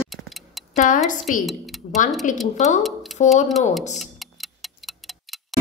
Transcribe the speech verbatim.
Third speed, one clicking for four notes.